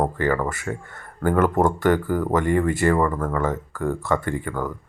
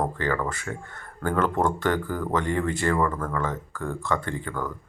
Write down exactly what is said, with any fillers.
നോക്കുകയാണ്. പക്ഷേ നിങ്ങൾ പുറത്തേക്ക് വലിയ വിജയമാണ് നിങ്ങൾക്ക് കാത്തിരിക്കുന്നത്.